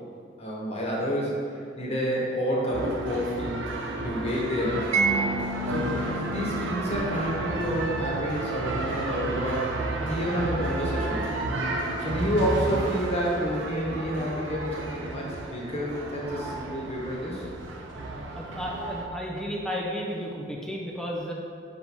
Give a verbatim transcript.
um, while others need a hot cup of coffee to wake their mind. So these things are contribute to our habits, our mood, our work, and even our conversations. So do you also feel that coffee and tea have become something much bigger than just simple beverages? I, I, I agree. I agree with you completely because